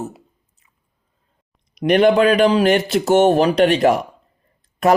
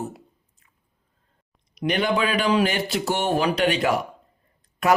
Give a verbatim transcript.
నిలబడడం నేర్చుకో ఒంటరిగా.